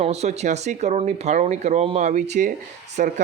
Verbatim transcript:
ત્રણસો છ્યાસી કરોડની ફાળવણી કરવામાં આવી છે. સરકાર